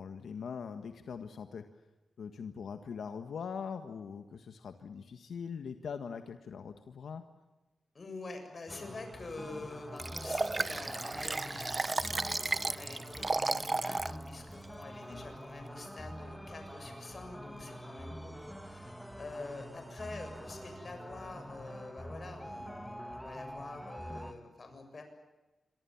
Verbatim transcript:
les mains d'experts de santé, que tu ne pourras plus la revoir ou que ce sera plus difficile, l'état dans lequel tu la retrouveras? Ouais, bah, c'est vrai que, bah, on sait qu'elle a elle est développementale, puisque bon, elle est déjà quand même au stade quatre sur cinq, donc c'est quand même beaucoup. Euh, après, euh, pour ce qui est de l'avoir, euh, bah voilà, on, on va l'avoir, euh, enfin mon père